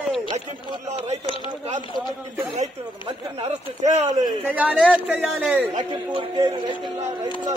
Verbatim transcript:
లఖింపూర్లో రైతులను కాలుతో పెట్టించిన రైతు మంత్రిని అరెస్ట్ చేయాలి చేయాలి చేయాలి లఖింపూర్ రైతుల రైతుల